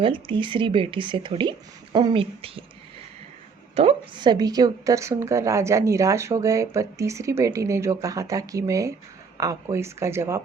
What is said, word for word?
तीसरी बेटी से थोड़ी उम्मीद थी। तो सभी के उत्तर सुनकर राजा निराश हो गए, पर तीसरी बेटी ने जो कहा था कि मैं आपको इसका जवाब